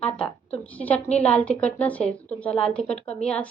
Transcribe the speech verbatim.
आता तुमची चटणी लाल तिखट नसेल, तुमचा लाल तिखट कमी असेल